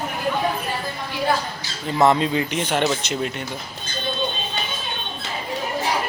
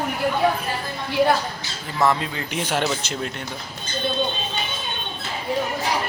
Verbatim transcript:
ये मामी बैठी है, सारे बच्चे बैठे हैं इधर।